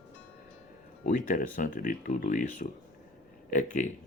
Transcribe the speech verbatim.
O interessante de tudo isso é que